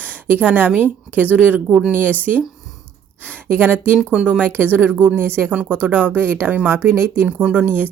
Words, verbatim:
এখানে আমি খেজুরের গুড় নিয়েছি, এখানে তিন খুন্ড মাই খেজুরের গুড় নিয়েছি। এখন কতটা হবে এটা আমি মাপি নেই, তিন খুন্ড নিয়েছি।